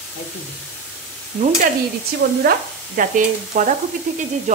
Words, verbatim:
নুনটা দিয়ে দিচ্ছি বন্ধুরা, যাতে বাঁধাকপি থেকে যে